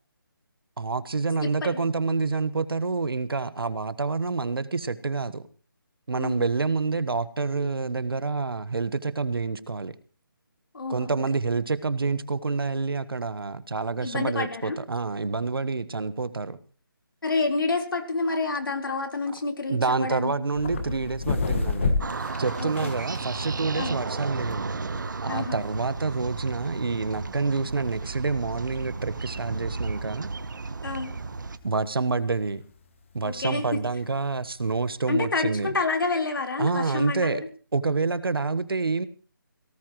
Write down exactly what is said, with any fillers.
Oxygen slip అందక అయి కొంతమంది చనిపోతారు. ఇంకా ఆ వాతావరణం అందరికి సెట్ గాదు. మనం వెళ్ళే ముందే డాక్టర్ దగ్గర హెల్త్ చెకప్ జేయించుకోవాలి. ఓహో! ఓకే. కొంతమంది హెల్త్ చెకప్ జేయించుకోకుండా ఎళ్లి అక్కడ చాలా ఇబ్బంది కష్టపడి పడ్డారా? చచ్చిపోతారు. ఆ! ఇబ్బంది పడి చనిపోతారు. సరే ఎన్ని డేస్ పట్టింది మరి ఆహ్, దాని తర్వాత నుంచి నీకు రీచ్ దాని అవ్వడానికి? తర్వాత నుండి మూడు డేస్ పట్టిందండి. చెప్తున్నా గదా! ఫస్ట్ రెండు డేస్ ఆ! వర్షాలు పడింది. ఆ ఆహా! తర్వాత రోజున ఈ నక్కని జూసిన next day morning trek start జేసినంక ఆ! వర్షం పడ్డది. ఓకే. వర్షం పడ్డాంక స్నో స్టోర్మ్ అంటే ఒచ్చింది. తడుచుకుంటూ అలాగే వెళ్ళేవారా? ఆ! వర్షం అంతే. పడ్డప్పుడు? ఒకవేళ అక్కడ ఆగితే ఏం